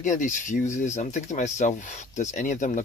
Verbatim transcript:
Looking at these fuses, I'm thinking to myself, does any of them look